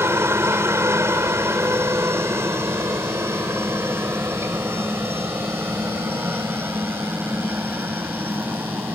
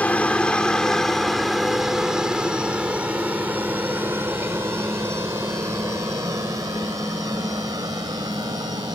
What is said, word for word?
(no speech)